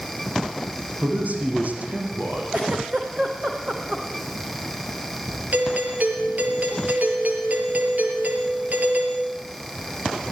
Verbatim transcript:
For this he was camouflaged.